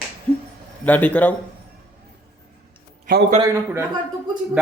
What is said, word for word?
દાઢી કરાવું? હાવ કરાવી નાખું દાઢી?